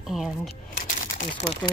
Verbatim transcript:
and I just work with